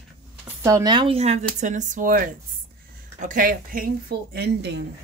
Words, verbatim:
So now we have the Ten of Swords. Okay, a painful ending.